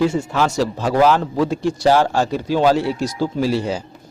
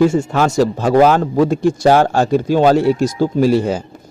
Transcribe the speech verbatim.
इस स्थान से भगवान बुद्ध की चार आकृतियों वाली एक स्तूप मिली है।